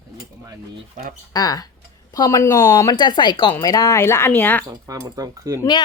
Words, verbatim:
อยู่ประมาณนี้ปั๊บอ่ะพอมันงอมันจะใส่กล่องไม่ได้แล้วอันเนี้ยสองฟ้ามันต้องขึ้นเนี่ย